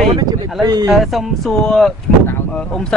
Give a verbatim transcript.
อะไรสมซัวอม